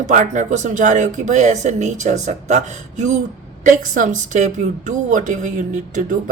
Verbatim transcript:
Partner को समझा रहे हो कि भाई ऐसे नहीं चल सकता, you take some step, you do what ever you need to do.